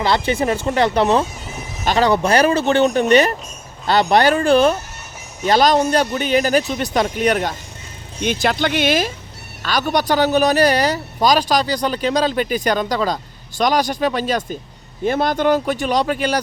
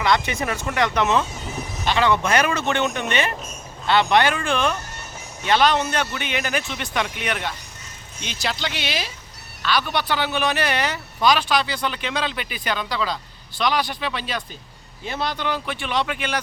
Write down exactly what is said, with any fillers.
Of చేసి నడుచుకుంటూ వెళ్తాము. అక్కడ ఒక భైరవుడు గుడి ఉంటుంది. ఆ భైరవుడు ఎలా ఉంది ఆ గుడి ఏంటనేది చూపిస్తాను క్లియర్గా. ఈ చెట్లకి ఆకుపచ్చ రంగులోనే ఫారెస్ట్ ఆఫీసర్లు కెమెరాలు పెట్టేశారు. అంతా కూడా సోలార్ సిస్టమే పనిచేస్తాయి. ఏమాత్రం కొంచెం లోపలికి వెళ్ళినా